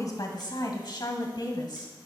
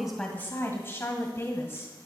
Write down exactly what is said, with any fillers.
by the side of Charlotte Davis.